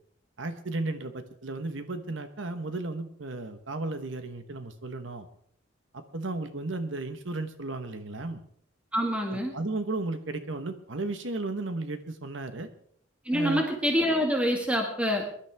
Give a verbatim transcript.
ஆக்சிடென்ட்ன்ற பட்சத்தில வந்து விபத்துனாக்கா, முதல்ல வந்து அ காவல் அதிகாரிங்ககிட்ட நம்ம சொல்லணும். அப்பதான் உங்களுக்கு வந்து அந்த இன்சூரன்ஸ் சொல்லுவாங்க இல்லைங்களா? அ ஆமாங்க. அதுவும் கூட உங்களுக்கு கிடைக்கும்னு பல விஷயங்கள் வந்து நம்மளுக்கு எடுத்து சொன்னாரு. அ ஏன்னா நமக்கு தெரியாத வயசு அப்ப.